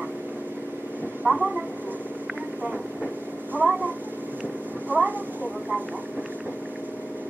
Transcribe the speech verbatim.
まもなく終点十和田十和田市でございます。